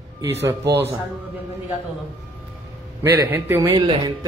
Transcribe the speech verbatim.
y su esposa. Saludos, Dios bendiga a todos. Mire, gente humilde, gente